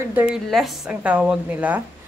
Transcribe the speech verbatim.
borderless ang tawag nila.